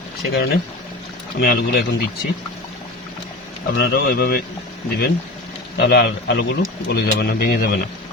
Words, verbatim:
সে কারণে আমি আলুগুলো এখন দিচ্ছি। আপনারাও এভাবে দিবেন, তাহলে আর আলুগুলো গলে যাবে না, ভেঙে যাবে না।